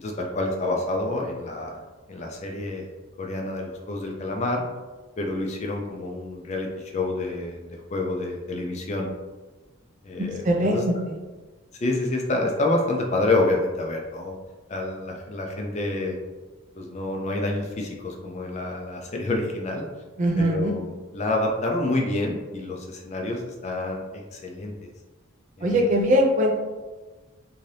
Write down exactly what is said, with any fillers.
Entonces, tal cual está basado en la en la serie coreana de los Juegos del Calamar, pero lo hicieron como un reality show de de juego de televisión. Eh, entonces Excelente. sí, sí, sí, está está bastante padre, obviamente, a ver, ¿no? La la la gente, pues, no no hay daños físicos como en la la serie original, Ujú. pero la adaptaron muy bien y los escenarios están excelentes. Oye, qué Eh bien, cuen